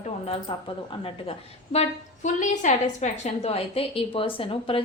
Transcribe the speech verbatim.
ఉండాలి తప్పదు అన్నట్టుగా. బట్ ఫుల్లీ సాటిస్ఫాక్షన్తో అయితే ఈ పర్సన్